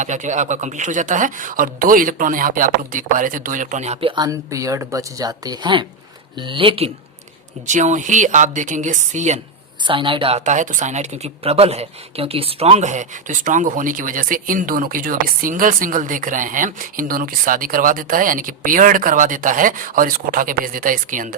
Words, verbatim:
यहाँ पे आपका कंप्लीट हो जाता है और दो इलेक्ट्रॉन यहाँ पे आप लोग देख पा रहे थे, दो इलेक्ट्रॉन यहाँ पे अनपेयर्ड बच जाते हैं। लेकिन ज्यों ही आप देखेंगे सी एन साइनाइड आता है, तो साइनाइड क्योंकि प्रबल है, क्योंकि स्ट्रांग है, तो स्ट्रांग होने की वजह से इन दोनों की जो अभी सिंगल सिंगल देख रहे हैं, इन दोनों की शादी करवा देता है, यानी कि पेयर्ड करवा देता है और इसको उठा के भेज देता है इसके अंदर।